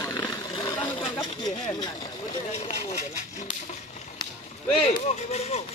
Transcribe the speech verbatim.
Weh.